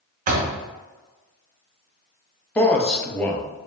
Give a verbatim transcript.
First one.